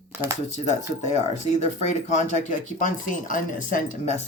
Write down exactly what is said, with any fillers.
That's what, you, that's what they are. See, they're afraid of contact you. I keep on seeing unsent messages.